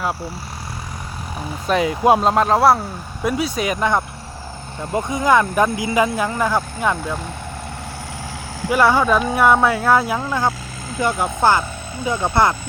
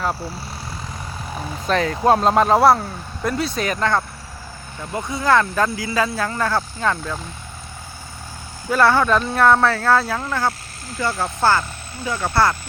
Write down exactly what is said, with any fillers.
ครับผมใส่ความระมัดระวังเป็นพิเศษนะครับแต่บ่คืองานดันดินดันหยังนะครับงานแบบเวลาเขาดันงาไม่งาหยังนะครับเทื่อกับฟาดเทื่อกับพลาด